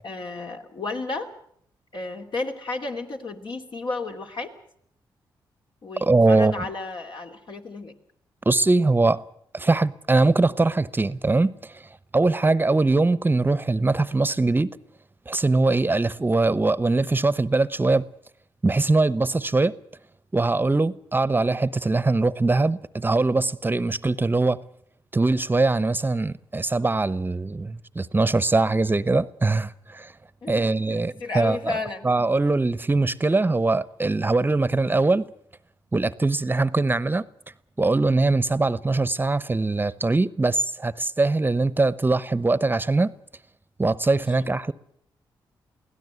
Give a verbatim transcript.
آه ولا آه تالت حاجة ان انت توديه سيوة والواحات ويتفرج اه على على الحاجات اللي هناك. بصي، هو في حاجة انا ممكن اختار حاجتين، تمام. اول حاجه، اول يوم ممكن نروح المتحف المصري الجديد، بحيث ان هو ايه الف و... و... ونلف شويه في البلد شويه، بحيث ان هو يتبسط شويه. وهقول له اعرض عليه حته اللي احنا نروح دهب. هقول له بس الطريق مشكلته اللي هو طويل شويه، يعني مثلا سبعة ل اتناشر ساعه، حاجه زي كده. إيه، كتير ف- قوي فعلا. فهقول له اللي فيه مشكله هو ال- هوري له المكان الاول والاكتيفيتيز اللي احنا ممكن نعملها، واقول له ان هي من سبعة ل اتناشر ساعه في الطريق، بس هتستاهل ان انت تضحي بوقتك عشانها، وهتصيف هناك احلى.